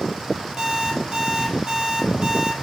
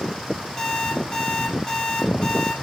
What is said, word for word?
(no speech)